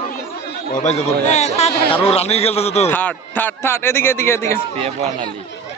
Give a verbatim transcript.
কারো রানিং খেলতেছে তো থার্ড থার্ড থার্ড এদিকে এদিকে এদিকে প্রণালী